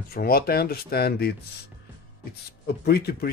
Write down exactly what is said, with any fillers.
From what I understand, it's it's a pretty pretty